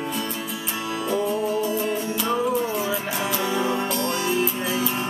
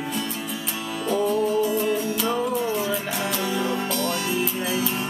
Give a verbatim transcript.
Oh no, and I'm